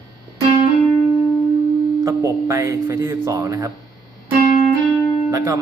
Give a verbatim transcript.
ตะปบไปเฟสที่สิบสองนะครับแล้วก็